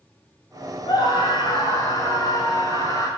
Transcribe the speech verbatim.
(no speech)